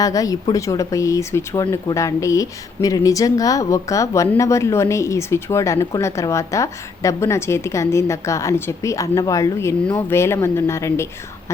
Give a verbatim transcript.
అలాగా ఇప్పుడు చూడబోయే ఈ స్విచ్ బోర్డ్ని కూడా అండి మీరు నిజంగా ఒక వన్ అవర్లోనే ఈ స్విచ్ బోర్డ్ అనుకున్న తర్వాత డబ్బు నా చేతికి అందిందక్క అని చెప్పి అన్నవాళ్ళు ఎన్నో వేల మంది ఉన్నారండి.